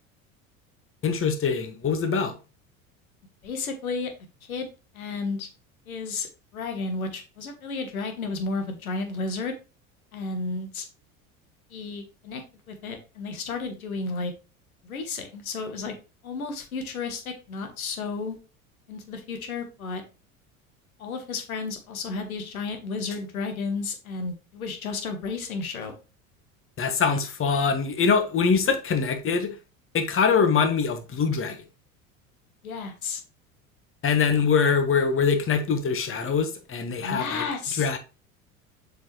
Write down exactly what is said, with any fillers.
Interesting. What was it about? Basically, a kid and his dragon, which wasn't really a dragon, it was more of a giant lizard, and he connected with it, and they started doing like racing. So it was like almost futuristic, not so into the future, but all of his friends also had these giant lizard dragons, and it was just a racing show. That sounds fun. You know, when you said connected, it kind of reminded me of Blue Dragon. Yes. And then where where where they connect with their shadows, and they have yes. like dra-